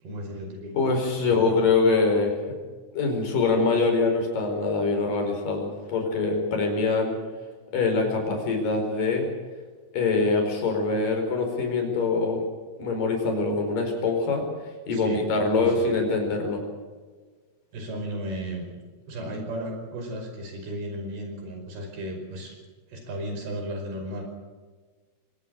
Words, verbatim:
Pues yo creo que en su gran mayoría no está nada bien organizado, porque premian eh, la capacidad de eh, absorber conocimiento memorizándolo como una esponja y Sí, vomitarlo sin entenderlo. eso a mí no me... O sea, hay para cosas que sí que vienen bien, como cosas que pues está bien saberlas de normal,